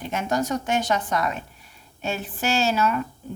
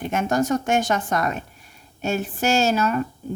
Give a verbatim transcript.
Entonces ustedes ya saben, el seno